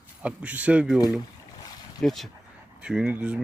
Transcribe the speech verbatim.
Akmış'ı sev bir oğlum. Geç. Tüyünü düzmüş.